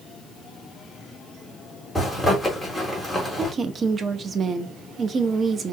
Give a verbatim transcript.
Can't King George's men and King Louis's men